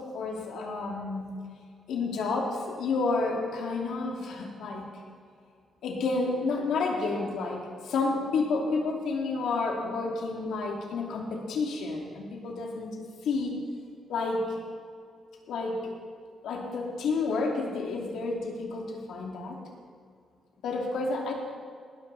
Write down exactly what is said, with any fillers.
of course, um, in jobs, you are kind of like again, not not again, like some people people think you are working like in a competition, and people doesn't see like like like the teamwork is, is very difficult to find that. But of course, I